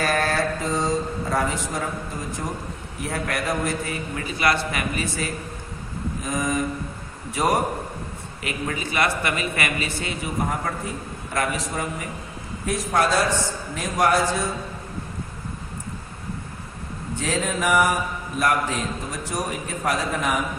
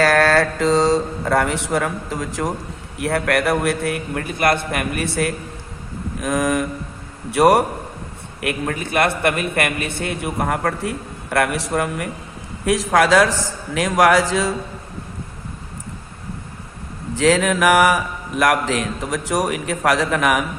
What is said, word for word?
Eight Rameswaram. तो बच्चों यह पैदा हुए थे एक मिडिल क्लास फैमिली से, जो एक मिडिल क्लास तमिल फैमिली से जो कहाँ पर थी, रामेश्वरम में। His father's name was जेननालाब्देन। तो बच्चों इनके फादर का नाम